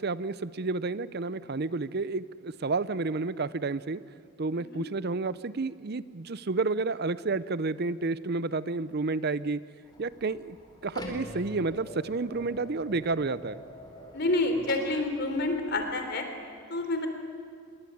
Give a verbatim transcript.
से आपने ये सब चीज़ें बताई ना, क्या नाम है, खाने को लेके एक सवाल था मेरे मन में काफ़ी टाइम से ही, तो मैं पूछना चाहूँगा आपसे कि ये जो शुगर वगैरह अलग से ऐड कर देते हैं, टेस्ट में बताते हैं इम्प्रूवमेंट आएगी, या कहीं कहाँ पे सही है, मतलब सच में इम्प्रूवमेंट आती है और बेकार हो जाता है? नहीं नहीं, एग्जैक्टली इम्प्रूवमेंट आता है। तो मैं